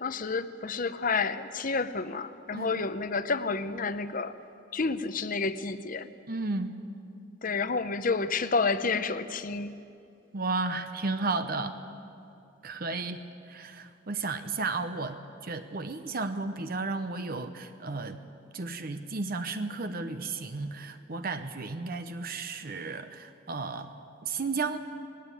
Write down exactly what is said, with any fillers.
当时不是快七月份嘛，然后有那个正好云南那个菌子是那个季节，嗯，对，然后我们就吃到了剑手青。哇，挺好的，可以。我想一下啊，我觉得我印象中比较让我有呃，就是印象深刻的旅行，我感觉应该就是呃新疆。